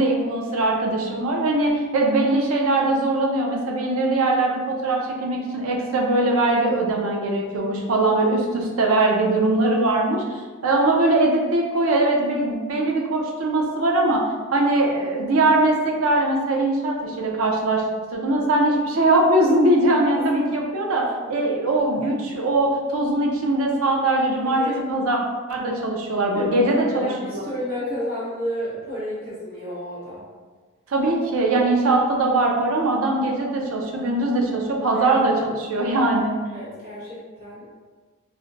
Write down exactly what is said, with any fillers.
Bunun sıra arkadaşım var. Hani evet belli şeylerde zorlanıyor. Mesela belirli yerlerde fotoğraf çekilmek için ekstra böyle vergi ödemen gerekiyormuş falan ve üst üste vergi durumları varmış. E, Ama böyle editleyip koyuyor. Evet belli, belli bir koşturması var ama hani e, diğer mesleklerle mesela inşaat işiyle karşılaştırdığımda sen hiçbir şey yapmıyorsun diyeceğim. Yani tabii ki yapıyor da e, o güç, o tozun içinde saatlerce cumartesi pazarda çalışıyorlar. Böyle gece de çalışıyorlar. Endüstriyle kazandığı parayı kazanıyor o adam. Tabii ki yani inşaatta da var var ama adam gece de çalışıyor, gündüz de çalışıyor, pazar Evet, da çalışıyor yani. evet gerçekten